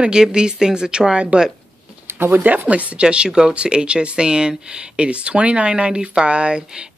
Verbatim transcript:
going to give these things a try, but I would definitely suggest you go to H S N. It is twenty-nine ninety-five,